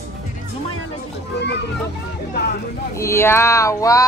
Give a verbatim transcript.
Yeah, wow.